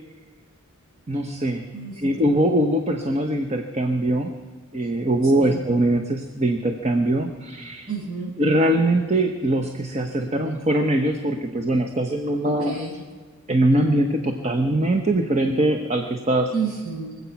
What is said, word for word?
no sé, y hubo, hubo personas de intercambio, eh, hubo Sí. estadounidenses de intercambio. Realmente los que se acercaron fueron ellos porque, pues bueno, estás en una, en un ambiente totalmente diferente al que estás. Ujú.